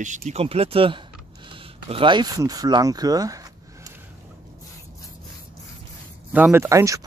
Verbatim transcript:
Die komplette Reifenflanke damit einsprühen.